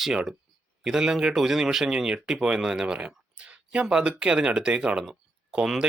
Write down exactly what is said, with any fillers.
ചാടും. ഇതെല്ലാം കേട്ട് ഒരു നിമിഷം ഞാൻ ഞെട്ടിപ്പോയെന്ന് തന്നെ പറയാം. ഞാൻ പതുക്കെ അതിനടുത്തേക്ക് കടന്നു. കൊന്ത